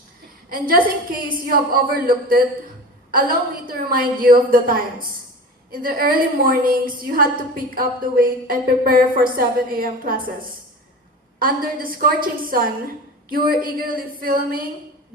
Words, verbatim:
And just in case you have overlooked it, allow me to remind you of the times. In the early mornings, you had to pick up the weight and prepare for seven A M classes. Under the scorching sun, you were eagerly filming,